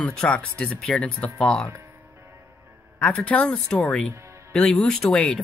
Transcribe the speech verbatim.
the trucks disappeared into the fog. After telling the story, Billy whooshed away to